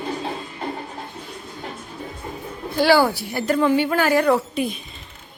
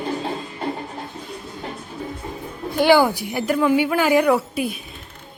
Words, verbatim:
ਲਓ ਜੀ ਇੱਧਰ ਮੰਮੀ ਬਣਾ ਰਹੀ ਆ ਰੋਟੀ।